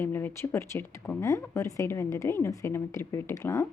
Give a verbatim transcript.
ஃப்ளேமில் வச்சு பொரிச்சு எடுத்துக்கோங்க. ஒரு சைடு வெந்ததும் இன்னொரு சைடு நம்ம திருப்பி விட்டுக்கலாம்.